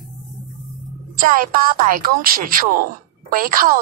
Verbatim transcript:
在八百公尺处，为靠